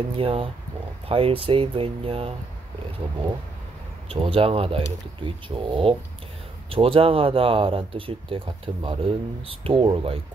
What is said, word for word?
했냐, 뭐 파일 세이브 했냐, 그래서 뭐 저장하다 이런 뜻도 있죠. 저장하다 라는 뜻일 때 같은 말은 store가 있고